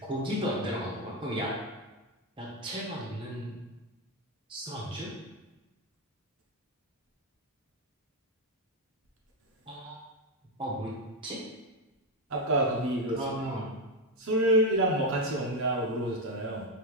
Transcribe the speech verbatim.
고기도 안 들어가는 거야? 그럼 야, 야채만 있는 술안주? 어, 어, 뭐 있지? 아까 거기 그 술, 그러면, 술이랑 뭐 같이 먹냐고 물어보셨잖아요.